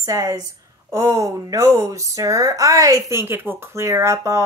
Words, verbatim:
says, "Oh no, sir, I think it will clear up all